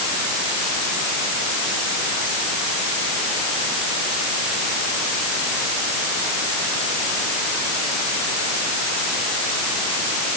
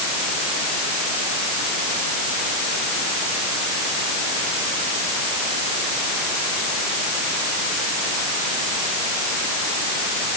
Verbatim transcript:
(no speech)